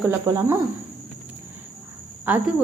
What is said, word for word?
குள்ள போலாமா? அது